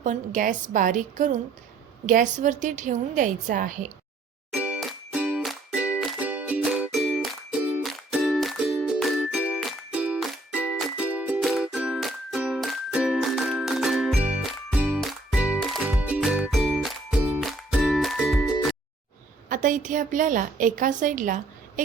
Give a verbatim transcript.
पण गॅस बारीक करून गॅसवरती ठेवून द्यायचा आहे। आता इथे आपल्याला एका साईडला